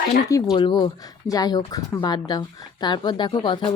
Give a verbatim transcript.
মানে কি বলবো, যাই হোক বাদ দাও। তারপর দেখো কথা